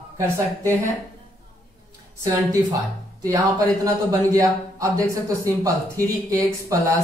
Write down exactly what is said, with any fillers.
कर सकते हैं सेवेंटी फाइव। तो यहाँ पर इतना तो बन गया। अब देख सकते हो सिंपल थ्री एक्स प्लस